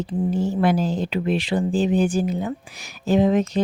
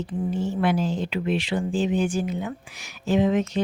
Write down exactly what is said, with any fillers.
মানে একটু বেসন দিয়ে ভেজে নিলাম। এভাবে